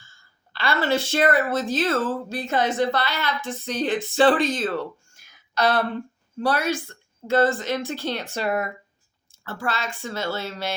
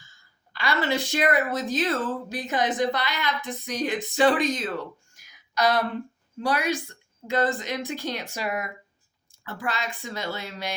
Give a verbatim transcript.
I'm going to share it with you because if I have to see it, so do you. Um, Mars goes into Cancer approximately May